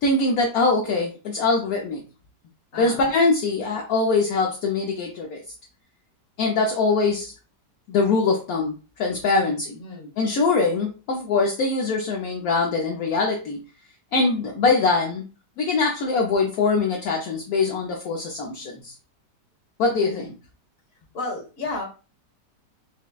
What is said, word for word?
thinking that, oh, okay, it's algorithmic. Uh-huh. Transparency uh, always helps to mitigate the risk. And that's always the rule of thumb, transparency. Mm. Ensuring, of course, the users remain grounded in reality. And by then, we can actually avoid forming attachments based on the false assumptions. What do you think? Well, yeah,